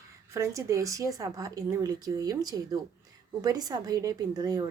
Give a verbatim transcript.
French ദേശീയ സഭ എന്ന് വിളിക്കുകയും ചെയ്തു. ഉപരിസഭയുടെ പിന്തുണയോടെ